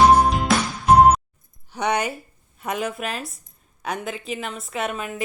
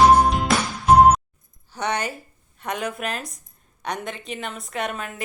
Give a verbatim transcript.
Hi hello friends, అందరికీ నమస్కారం అండి.